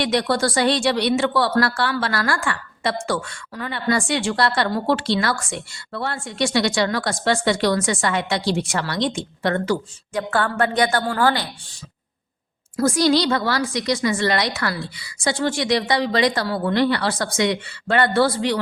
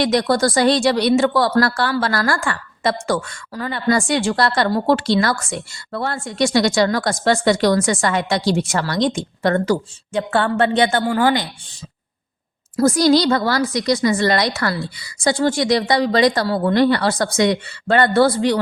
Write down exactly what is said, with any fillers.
देखो तो सही, जब इंद्र को अपना काम बनाना था तब तो उन्होंने अपना सिर झुकाकर मुकुट की नोक से भगवान श्री कृष्ण के चरणों का स्पर्श करके उनसे सहायता की भिक्षा मांगी थी, परंतु जब काम बन गया तब उन्होंने उसी नहीं भगवान श्री कृष्ण से लड़ाई ठान ली। सचमुच ये देवता भी बड़े तमोगुणी हैं और सबसे बड़ा दोष भी